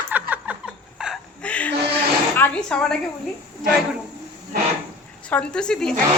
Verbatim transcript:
আগে সবার আগে বলি জয়গুরু সন্তোষী দি